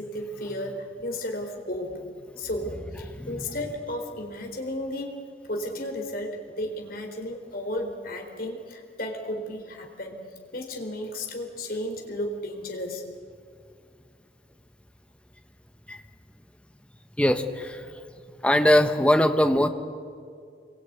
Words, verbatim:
the fear instead of hope. So instead of imagining the positive result, they imagining all bad thing that could be happen, which makes to change look dangerous. Yes, and uh, one of the most